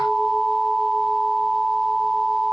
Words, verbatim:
(no speech)